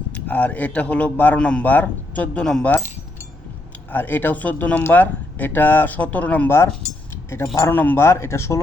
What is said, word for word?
আর এটা হলো বারো নম্বর, চোদ্দো নম্বর, আর এটাও চোদ্দো নম্বর, এটা সতেরো নম্বর, এটা বারো নম্বর, এটা ষোলো